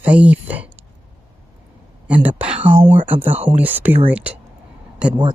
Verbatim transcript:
faith and the power of the Holy Spirit that work